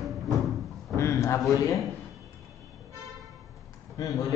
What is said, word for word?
हम्म आप बोलिए। हम्म बोलिए।